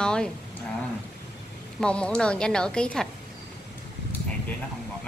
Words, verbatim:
Thôi à. Một muỗng đường cho nửa ký thịt. Hèn chứ nó không ngọt lắm.